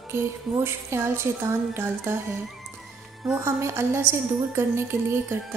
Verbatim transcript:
कि वो ख्याल शैतान डालता है वो हमें अल्लाह से दूर करने के लिए करता